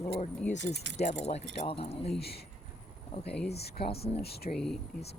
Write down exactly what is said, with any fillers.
The Lord uses the devil like a dog on a leash. Okay, he's crossing the street. He's